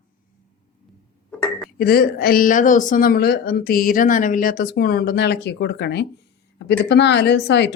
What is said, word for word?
ഇത് എല്ലാ ദിവസവും നമ്മൾ തീരെ നനവില്ലാത്ത സ്പൂൺ കൊണ്ടൊന്ന് ഇളക്കി കൊടുക്കണേ. അപ്പോൾ ഇതിപ്പോൾ നാല് ദിവസമായിട്ട്